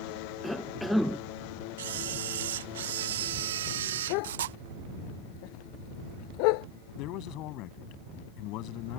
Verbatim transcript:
There was his whole record, and was it enough?